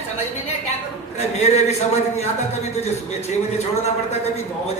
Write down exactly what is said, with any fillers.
समझ में नहीं क्या करूं? अरे मेरे भी समझ नहीं आता, कभी तुझे सुबह छह बजे छोड़ना पड़ता, कभी नौ बजे